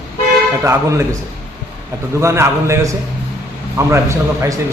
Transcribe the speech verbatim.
একটা আগুন লেগেছে, একটা দোকানে আগুন লেগেছে। আমরা বিশালগড় ফায়ার